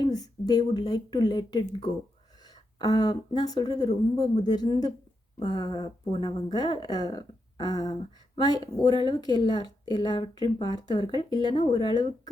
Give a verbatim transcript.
Times they would like to let it go. ஆ நான் சொல்றது ரொம்ப முதிர்ந்து அ போனவங்க. அ அ வய ஓரளவுக்கு எல்லார் எல்லாவற்றையும் பார்த்தவர்கள். இல்லன்னா ஓரளவுக்கு